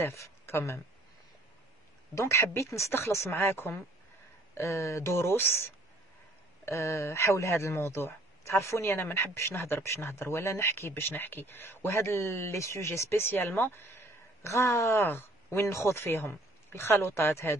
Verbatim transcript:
بزاف كمان. دونك حبيت نستخلص معاكم دروس حول هذا الموضوع. تعرفوني انا ما نحبش نهضر باش نهضر ولا نحكي باش نحكي، وهذا لي سوجي سبيسيالمون غار وين نخوض فيهم الخلوطات هادو